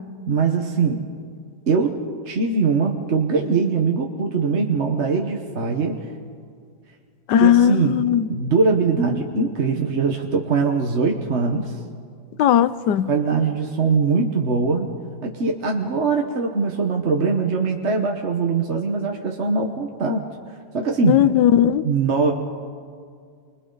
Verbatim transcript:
Mas assim, eu tive uma que eu ganhei de amigo oculto do meu irmão, da Edifier, que Ah, assim, durabilidade incrível, já estou com ela há uns oito anos, nossa. qualidade de som muito boa. Aqui, agora que ela começou a dar um problema de aumentar e baixar o volume sozinho, mas eu acho que é só um mau contato. Só que assim, Uhum. no